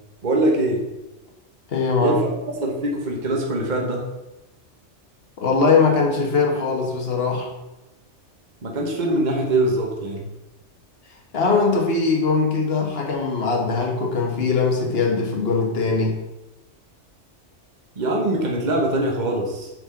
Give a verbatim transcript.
بقول لك ايه؟ ايه يا ايه معلم. اللي حصل فيكوا في الكلاسيكو اللي فات ده؟ والله ما كانش فير خالص بصراحة. ما كانش فيلم من ناحيه ايه بالظبط يعني؟ يا عم انتوا في جون كده الحكم عدها لكم، كان في لمسة يد في الجون التاني. يا عم كانت لعبه تانية خالص.